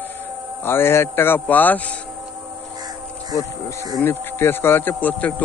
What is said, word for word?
আড়াই হাজার টাকা পাস এমনি টেস্ট করা হচ্ছে প্রত্যেক